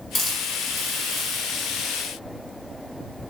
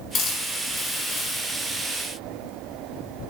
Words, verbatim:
(no speech)